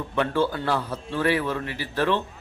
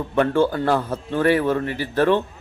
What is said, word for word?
ಬಂಡು ಅನ್ನ ಹತ್ತನೂರೇ ಇವರು ನೀಡಿದ್ದರು.